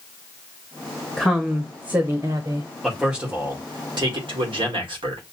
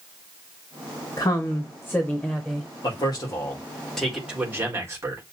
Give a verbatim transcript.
Come, said the Abbé. But first of all, take it to a gem expert.